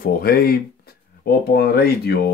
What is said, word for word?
for hey, open radio.